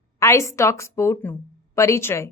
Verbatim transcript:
ice talk સ્પોર્ટનું પરિચય